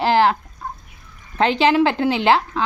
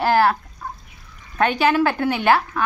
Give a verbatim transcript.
കഴിക്കാനും പറ്റുന്നില്ല.